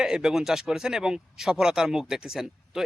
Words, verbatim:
এই বেগুন চাষ করেছেন এবং সফলতার মুখ দেখতেছেন। তো